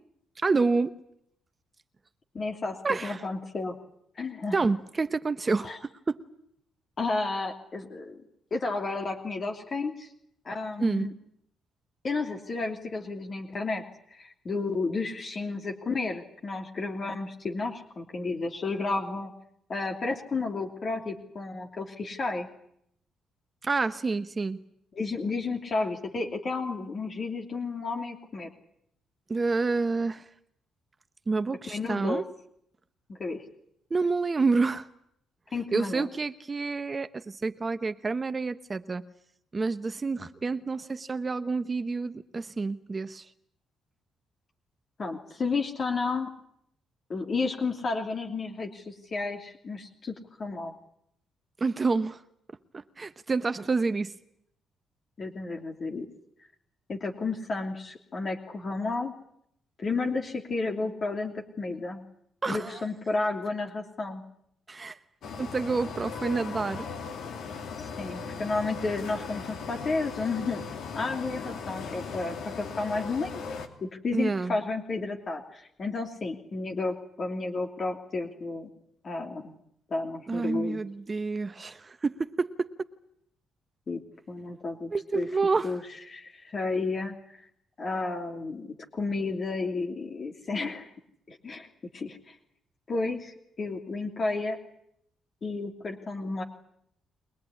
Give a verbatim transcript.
Alô? Nem sabes o que é que me aconteceu. Então, o que é que te aconteceu? Ah, eu estava agora a dar comida aos cães. Hum, Ahm, eu não sei se tu já viste aqueles vídeos na internet do- dos bichinhos a comer, que nós gravamos, tipo, nós, como quem diz, as pessoas gravam, ah, parece que uma GoPro, tipo, com aquele fisheye. Ah, sim, sim. Diz- Diz-me que já viste, até, até há um- uns vídeos de um homem a comer, Eh, uma boa a comer questão. noodles. Nunca viste? Não me lembro. Quem te Eu sei o mandou? que é que é, eu sei qual é que é a câmera e etcétera. Mas de assim de repente não sei se já vi algum vídeo assim, desses. Pronto, se viste ou não, ias começar a ver nas minhas redes sociais, mas tudo correu mal. Então, tu tentaste fazer isso. Eu tentei fazer isso. Então começamos onde é que correu mal. Primeiro deixei cair a GoPro dentro da comida, porque eu costumo pôr água na ração. Portanto, a GoPro foi nadar. Sim, porque normalmente nós comemos uns patês, um- água e a ração, que é para, para que ele ficar mais molinho. E porque dizem que Yeah. faz bem para hidratar. Então sim, a minha, Go- a minha GoPro teve a dar uns Ai, meu mergulhos. Deus. Tipo, não estás a Muito perceber, bom. ficou cheia, ah, de comida e, e depois eu limpei-a e o cartão de memória.